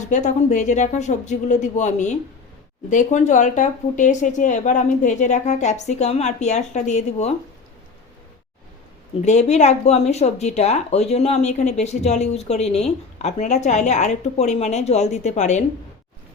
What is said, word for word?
আসবে তখন ভেজে রাখা সবজিগুলো দিব আমি। দেখুন জলটা ফুটে এসেছে, এবার আমি ভেজে রাখা ক্যাপসিকাম আর পেঁয়াজটা দিয়ে দিব। গ্রেভি রাখবো আমি সবজিটা, ওই জন্য আমি এখানে বেশি জল ইউজ করিনি। আপনারা চাইলে আরেকটু পরিমাণে জল দিতে পারেন।